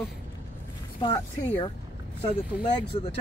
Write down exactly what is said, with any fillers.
spots here so that the legs of the